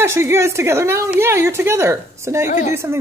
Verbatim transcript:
Gosh, are you guys together now? Yeah, you're together. So now you oh, can yeah. do something